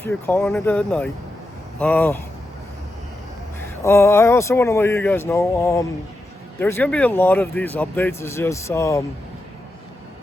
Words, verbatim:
You're calling it a night. Uh, uh, I also want to let you guys know, um, there's going to be a lot of these updates. It's just, um,